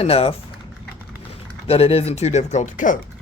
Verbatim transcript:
enough that it isn't too difficult to code.